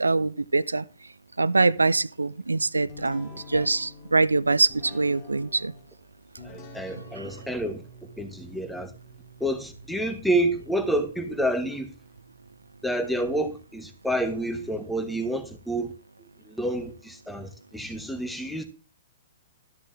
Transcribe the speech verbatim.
That would be better. You can buy a bicycle instead and just ride your bicycle to where you're going to. I, I, I was kind of hoping to hear that. But do you think what of people that live that their work is far away from or they want to go a long distance, they should so they should use